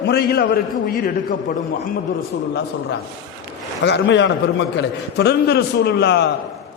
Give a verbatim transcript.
முறையில் அவருக்கு உயிர் எடுக்கப்படும். முஹம்மது ரசூலுல்லாஹ் சொல்றாங்க. அருமையான பெருமக்களே, தொடர்ந்து ரசூலுல்லாஹ்